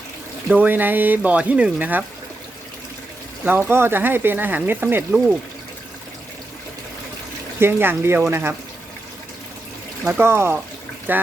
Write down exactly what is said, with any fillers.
โดยในบ่อที่หนึ่งนะครับเราก็จะให้เป็นอาหารเม็ดสำเร็จรูปเพียงอย่างเดียวนะครับแล้วก็